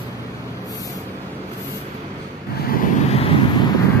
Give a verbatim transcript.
(no speech)